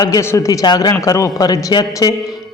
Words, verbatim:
વાગ્યા સુધી જાગરણ કરવું ફરજિયાત છે।